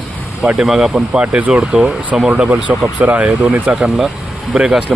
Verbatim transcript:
पाठीमागं आपण पाटे जोडतो. समोर डबल शॉक अप्सर आहे. दोन्ही चाकांना ब्रेक असल्यामुळे